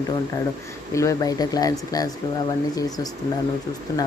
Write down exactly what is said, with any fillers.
అంటూ ఉంటాడు. వెళ్ళిపోయి బయట క్లాన్స్ క్లాసులు అవన్నీ చేసి వస్తున్నాను చూస్తున్నాను.